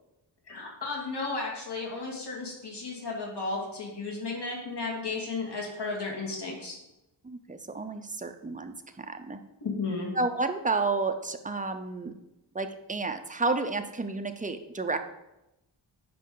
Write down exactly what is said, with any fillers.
Um, no, actually, only certain species have evolved to use magnetic navigation as part of their instincts. Okay, so only certain ones can. So Hmm. what about um like ants? How do ants communicate direct